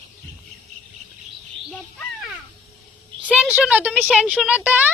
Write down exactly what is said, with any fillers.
সেন শুনো, তুমি সেন শুনো তো।